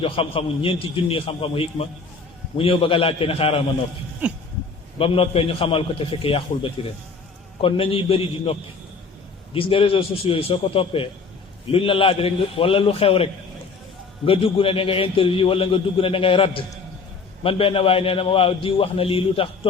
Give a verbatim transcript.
jox xam-xamu ñeenti junni xam-xamu hikma mu ñëw bëgg a laajte ne xaaral ma noppi ba mu noppee ñu xamal ko te fekk yàqul ba ci ren kon nañuy bëri di noppi gis nga réseaux sociaux yi soo ko toppee luñ la laaj rek wala lu xew rek nga dugg ne da nga interview wala nga dugg ne da ngay radd man benn waaye nee na ma waaw diw wax na lii lu tax